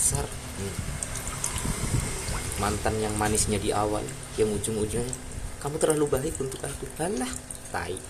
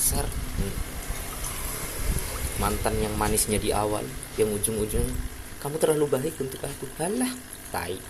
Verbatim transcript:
Besar. Hmm. Mantan yang manisnya di awal, yang ujung-ujungnya kamu terlalu baik untuk aku. Alah, tai.